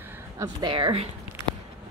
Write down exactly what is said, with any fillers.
up there.